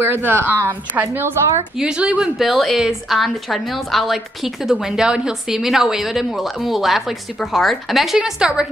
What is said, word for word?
where the um, treadmills are. Usually when Bill is on the treadmills, I'll like peek through the window and he'll see me and I'll wave at him and we'll, and we'll laugh like super hard. I'm actually gonna start working